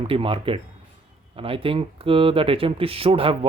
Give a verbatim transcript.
H M T market, and I think uh, that H M T should have